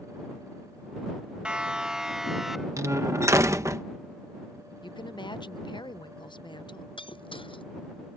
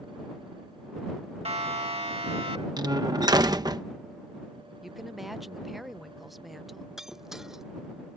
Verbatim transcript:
You can imagine the periwinkle's mantle.